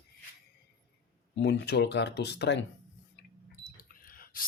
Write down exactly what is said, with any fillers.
muncul kartu strength.